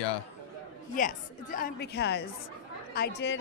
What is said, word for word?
Yeah. Yes, because I did